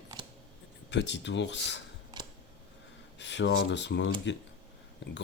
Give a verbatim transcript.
Petit ours, Fjord Smog,